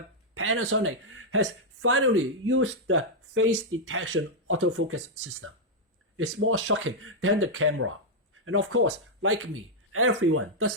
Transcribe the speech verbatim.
Panasonic has finally used the face detection autofocus system. It's more shocking than the camera. And of course, like me, everyone doesn't